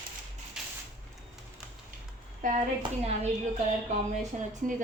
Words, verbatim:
ప్యారెట్కి navy blue colour combination వచ్చింది.